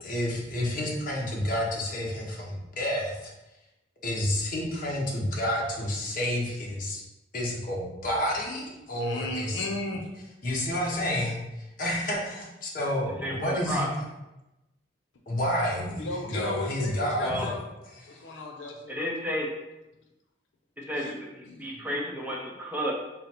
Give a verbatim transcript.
if if he's praying to God to save him from death, is he praying to God to save his physical body, or mm-hmm. is he, you see what I'm saying? So what is why? You know, no, he's God. It didn't say. It says be praised to the one who could